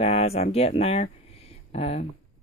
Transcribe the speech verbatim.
guys, I'm getting there. Um,